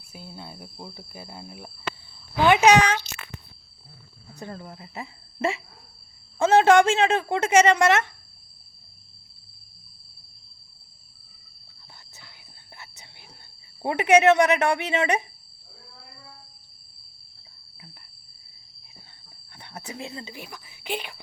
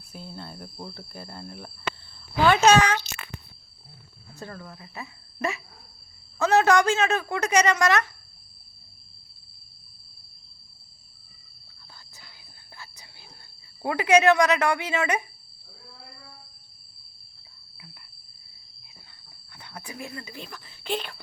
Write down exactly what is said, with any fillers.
സീനായത് കൂട്ടിക്കയറാനുള്ള. പോട്ടെ അച്ഛനോട് പറയട്ടെ, ഡേ ഒന്ന് ടോബിനോട് കൂട്ടിക്കയറാൻ പറ. അച്ഛൻ വരുന്നുണ്ട്, അച്ഛൻ വരുന്നുണ്ട്. കൂട്ടിക്കയറുവാൻ പറ ടോബിനോട്. അച്ഛൻ വരുന്നുണ്ട്, വേഗം കേറിക്കോ.